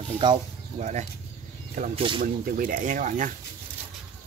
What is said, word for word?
thành công. Và đây cái lòng chuột của mình chuẩn bị đẻ nha các bạn nha.